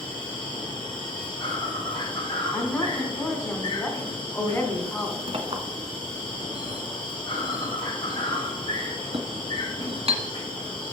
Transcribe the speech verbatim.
I'm not looking forward to it, or whatever you call it.